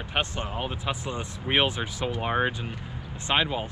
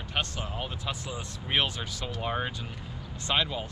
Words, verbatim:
Tesla. All the Tesla's wheels are so large and the sidewalls